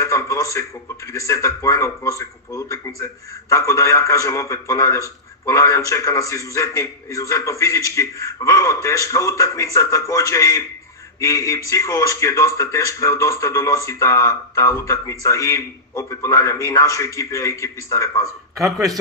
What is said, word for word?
nekom prosjeku oko tridesetak poena u prosjeku po utakmice, tako da ja kažem opet ponavljam, ponavljam čeka nas izuzetni, izuzetno fizički vrlo teška utakmica, također i I, i psihološki je dosta teško, dosta donosi ta, ta utakmica i opet ponavljam i našoj ekipi i ekipi Stare Pazove. Kako je